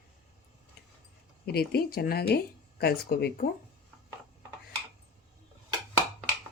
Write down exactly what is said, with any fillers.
ಈ ರೀತಿ ಚೆನ್ನಾಗಿ ಕಲಿಸ್ಕೋಬೇಕು.